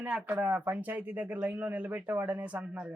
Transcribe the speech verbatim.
అక్కడ పంచాయతీ దగ్గర లైన్ లో నిలబెట్టేవాడు అనేసి అంటున్నారు.